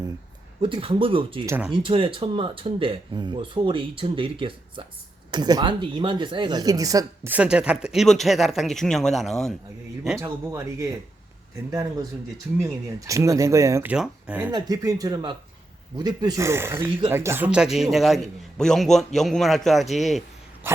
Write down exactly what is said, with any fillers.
음. 어떻게 방법이 없지. 있잖아. 인천에 천마, 천대, 음. 뭐 서울에 이천대 이렇게 쌓, 그러니까 만대, 이만대 쌓여가지고. 이게 닛산, 닛산차에 달았, 일본 차에 달았다는 게 중요한 거 나는. 아, 일본 차고 뭐가 이게 된다는 것을 이제 증명에 대한 증명된 거예요, 그죠? 맨날 대표님처럼 막 무대표식으로 가서 이거 기술자지. 내가 뭐 연구원 연구만 할 줄 알지.